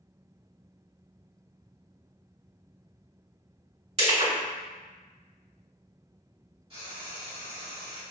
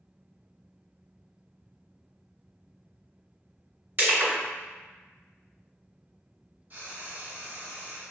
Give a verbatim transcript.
(no speech)